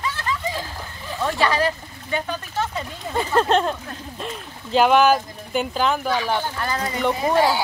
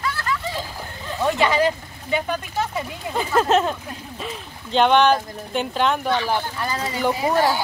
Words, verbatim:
Oh, ya despapito se viene. Ya va entrando a la, a la locura.